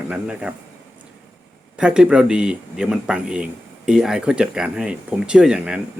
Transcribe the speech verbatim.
นั้นนะครับถ้าคลิปเราดีเดี๋ยวมันปังเอง เอ ไอ เขาจัดการให้ผมเชื่ออย่างนั้น